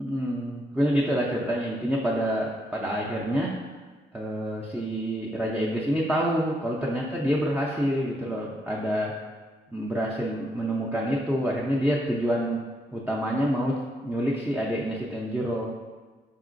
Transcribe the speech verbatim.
Mhm, pokoknya gitulah ceritanya, intinya pada pada akhirnya, eee, si raja iblis ini tahu kalau ternyata dia berhasil gitu loh, ada berhasil menemukan itu, akhirnya dia tujuan utamanya mau nyulik si adeknya si Tanjiro.